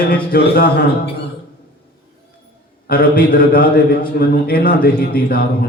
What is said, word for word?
ਵਿੱਚ ਜੁੜਦਾ ਹਾਂ, ਰੱਬੀ ਦਰਗਾਹ ਦੇ ਵਿੱਚ ਮੈਨੂੰ ਇਹਨਾਂ ਦੇ ਹੀ ਦੀਦਾਰ ਹੋਣ।